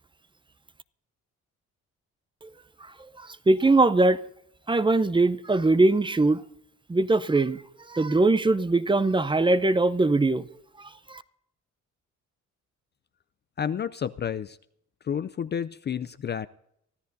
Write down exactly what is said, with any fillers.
Speaking of that, I once did a wedding shoot with a friend. The drone shoots become the highlighted of the video. I'm not surprised. Drone footage feels grand.